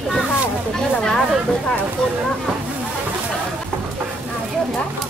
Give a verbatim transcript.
ถ่ายเอาตัวนี้ละวะเบอร์ถ่ายเอาคนเนาะเยอะนะ